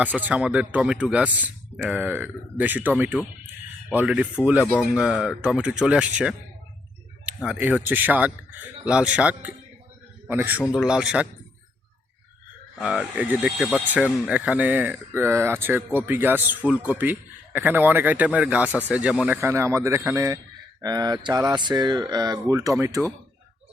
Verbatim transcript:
গাছ আছে আমাদের টমেটো গাছ, দেশি টমেটো অলরেডি ফুল এবং টমেটো চলে আসছে। আর এই হচ্ছে শাক, লাল শাক, অনেক সুন্দর লাল শাক। আর এই যে দেখতে পাচ্ছেন এখানে আছে কপি গাছ, ফুলকপি। এখানে অনেক আইটেমের গাছ আছে, যেমন এখানে আমাদের এখানে চারা আছে গোল টমেটো,